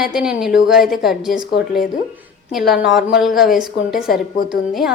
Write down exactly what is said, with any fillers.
అయితే నేను నిలువుగా అయితే కట్ చేసుకోవట్లేదు, ఇలా నార్మల్గా వేసుకుంటే సరిపోతుంది.